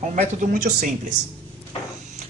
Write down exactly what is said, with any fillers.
É um método muito simples.